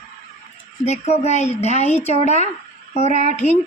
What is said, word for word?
देखो गाइस, ढाई चौड़ा और आठ इंच